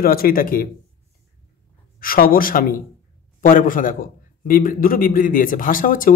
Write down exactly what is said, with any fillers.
রচয়িতাকে সবর স্বামী। পরের প্রশ্ন দেখো, দুটো বিবৃতি দিয়েছে। ভাষা হচ্ছে